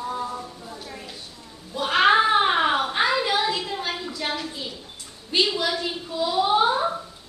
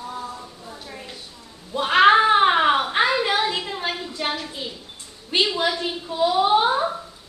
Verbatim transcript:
Wow! I know little monkey jumped in. We working cool.